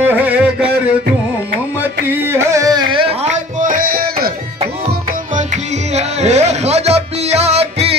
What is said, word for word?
है घर धूम मची है, आज मोहे घर धूम मची है, ख्वाजा पिया की